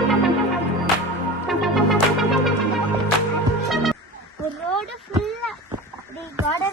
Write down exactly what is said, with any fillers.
road ஃபுல்லா